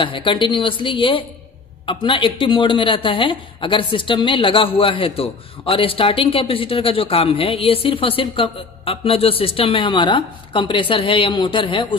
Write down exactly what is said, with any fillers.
है, कंटिन्यूअसली ये अपना एक्टिव मोड में रहता है अगर सिस्टम में लगा हुआ है तो। और स्टार्टिंग कैपेसिटर का जो काम है ये सिर्फ और सिर्फ अपना जो सिस्टम में हमारा कंप्रेसर है या मोटर है